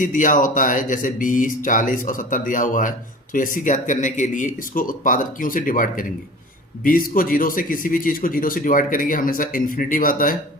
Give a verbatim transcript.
दिया होता है, जैसे बीस, चालीस और सत्तर दिया हुआ है, तो एससी ज्ञात करने के लिए इसको उत्पादक क्यों से डिवाइड करेंगे। बीस को जीरो से, किसी भी चीज़ को जीरो से डिवाइड करेंगे हमेशा इन्फिनिटिव आता है,